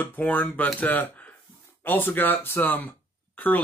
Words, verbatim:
porn, but uh, also got some curly